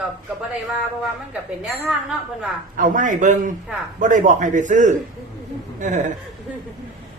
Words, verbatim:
ก็บ่ได้ว่าเพราะว่ามันก็เป็นแนวทางเนาะเพิ่นว่าเอามาให้เบิ่งบ่ได้บอกให้ไปซื้อ